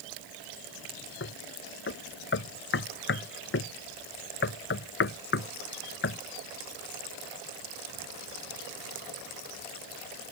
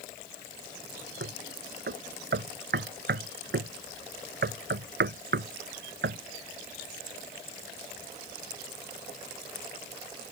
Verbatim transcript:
(no speech)